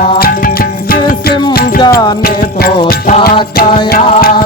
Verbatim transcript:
जिस्म जाने तो ताकया